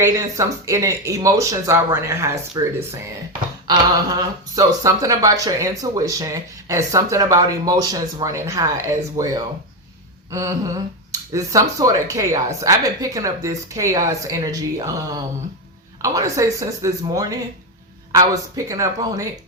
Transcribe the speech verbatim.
creating some in emotions are running high, Spirit is saying. Uh-huh. So something about your intuition and something about emotions running high as well. Mm-hmm. It's some sort of chaos. I've been picking up this chaos energy. Um, I want to say since this morning, I was picking up on it.